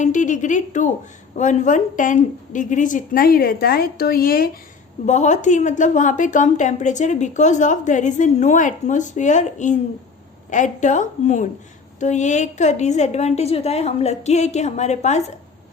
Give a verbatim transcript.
Ninety degree to one one ten degree जितना ही रहता है। तो ये बहुत ही मतलब वहाँ पे कम टेम्परेचर है because of their is a no atmosphere in at the moon. तो ये एक डिसएडवांटेज होता है। हम लकी है कि हमारे पास